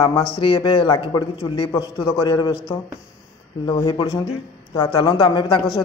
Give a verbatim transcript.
माश्री एवं लगी पड़ी चुली प्रस्तुत कर व्यस्त हो पड़ी तो चलते आम भी सहित